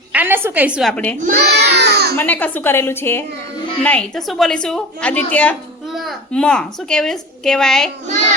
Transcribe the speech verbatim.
આને શું કહીશું આપણે? મને કશું કરેલું છે નહીં, તો શું બોલીશું આદિત્ય? મ. શું કહેવાય?